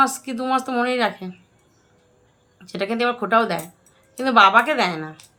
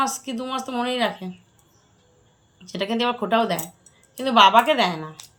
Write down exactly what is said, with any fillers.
মাস কি দু মাস তো মনেই রাখে, সেটা কিন্তু আবার খোটাও দেয়, কিন্তু বাবাকে দেয় না।